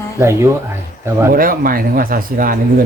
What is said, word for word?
ได้อยู่ไอ้แต่ว่าบ่ได้หมายถึงว่าสาวศิลาในเรือน